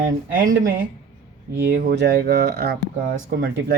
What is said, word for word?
and and में ये हो जाएगा आपका, इसको मल्टीप्लाई